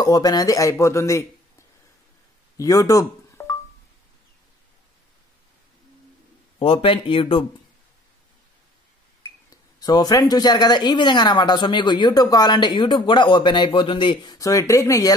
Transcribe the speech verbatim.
Open అనేది అయిపోతుంది. YouTube, open YouTube. So friends చూశారు కదా, ఈ విధంగా అన్నమాట. సో మీకు యూట్యూబ్ కావాలంటే యూట్యూబ్ కూడా ఓపెన్ అయిపోతుంది. సో ఈ ట్రిక్ ని